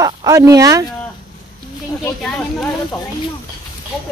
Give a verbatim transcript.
Ờ nè.